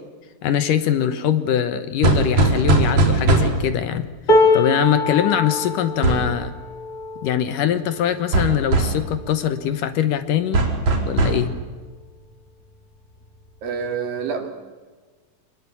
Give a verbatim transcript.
انا شايف ان الحب يقدر يخليهم يعدوا حاجة زي كده يعني. طب يعني لما اتكلمنا عن الثقة، انت ما يعني هل انت في رأيك مثلا ان لو الثقة اتكسرت ينفع ترجع تاني ولا ايه؟ آه لا.